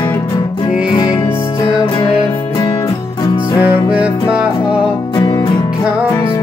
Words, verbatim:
He's still with me, still with my all. He comes